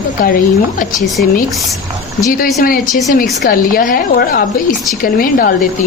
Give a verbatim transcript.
कर रही हूँ अच्छे से मिक्स। जी तो इसे मैंने अच्छे से मिक्स कर लिया है और अब इस चिकन में डाल देती हूँ।